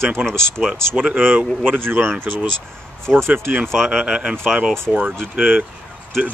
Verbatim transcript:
standpoint of the splits, what uh, what did you learn? Because it was four fifty and five uh, and five oh four. Did, uh, did